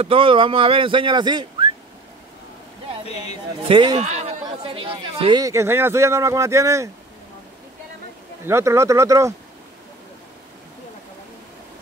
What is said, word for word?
todo. Vamos a ver, enséñala así. Sí. Sí, que enseña la suya, Norma, ¿cómo la tiene? El otro, el otro, el otro.